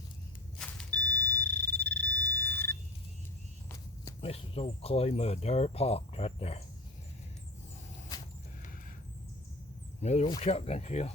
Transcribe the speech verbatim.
This is old clay mud there, it popped right there. Another old shotgun shell.